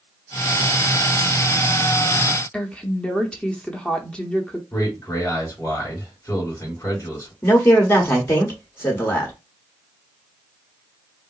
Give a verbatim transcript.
Eric had never tasted hot ginger cookies. Great gray eyes wide, filled with incredulous... No fear of that, I think, said the lad.